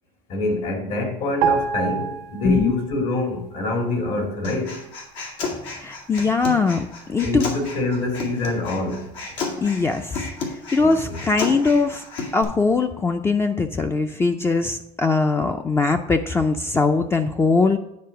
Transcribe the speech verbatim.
I mean, at that point of time, they used to roam around the earth, right? Yeah, They it used to sail the seas and all. yes. It was kind of a whole continent itself. If we just uh, map it from south and whole